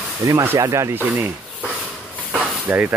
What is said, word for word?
Ini masih ada di sini. Dari